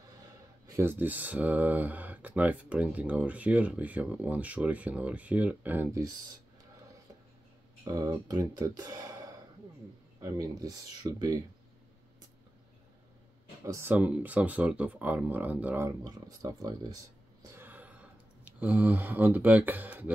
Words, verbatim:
has this uh, knife printing over here. We have one shuriken over here, and this uh, printed, I mean this should be uh, some some sort of armor, under armor, stuff like this. Uh, on the back